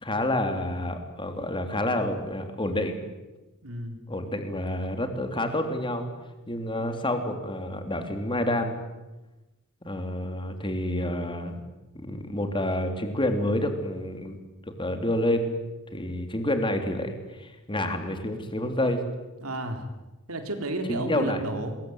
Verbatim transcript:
khá là ờ, gọi là khá là ờ, ổn định Ừ. ổn định và rất khá tốt với nhau. Nhưng ờ, sau cuộc ờ, đảo chính Maidan, ờ, thì ờ, một ờ, chính quyền mới được được ờ, đưa lên, thì chính quyền này thì lại ngả hẳn về phía phía phương Tây. À, thế là trước đấy thì Chính ông ấy điều lật này đổ.